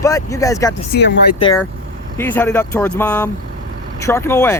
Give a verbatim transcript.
But you guys got to see him right there. He's headed up towards Mom, trucking away.